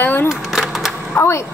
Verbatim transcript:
Ano? Oh, wait.